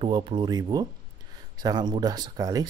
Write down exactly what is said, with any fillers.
dua puluh ribu. Sangat mudah sekali.